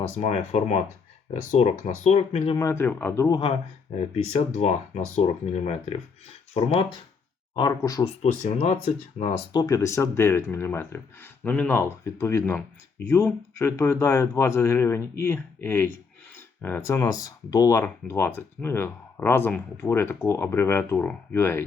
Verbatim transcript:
у нас має формат сорок на сорок міліметрів, а друга п'ятдесят два на сорок міліметрів. Формат аркушу сто сімнадцять на сто п'ятдесят дев'ять міліметрів. Номінал, відповідно, U, що відповідає двадцять гривень, і A. Це у нас долар двадцять. Ну і разом утворює таку абревіатуру ю ей.